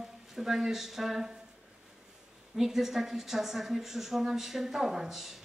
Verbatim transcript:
chyba jeszcze nigdy w takich czasach nie przyszło nam świętować.